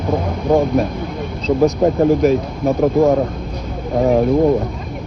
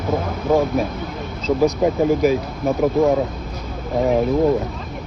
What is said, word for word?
про одне, що безпека людей на тротуарах Львова